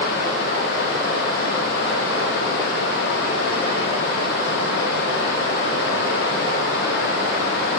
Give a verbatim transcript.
(no speech)